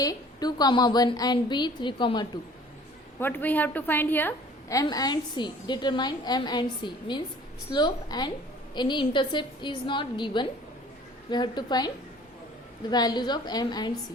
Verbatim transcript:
A two comma one and B three comma two. What we have to find here? M and C. Determine M and C means slope and any intercept is not given. We have to find the values of M and C.